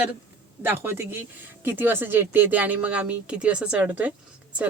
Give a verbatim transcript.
तर दाखवते की किती वाजता जेटते ते आणि मग आम्ही किती वाजता चढतोय. चला